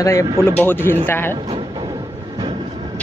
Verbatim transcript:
ये पुल बहुत हिलता है।